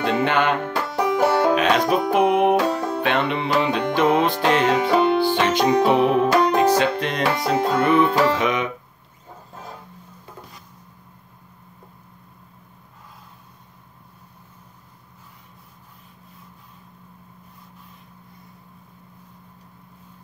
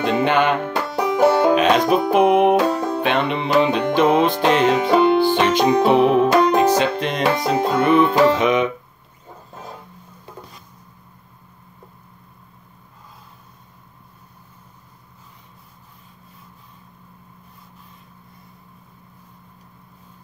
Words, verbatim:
deny. As before, found him on the doorsteps, searching for acceptance and proof of her.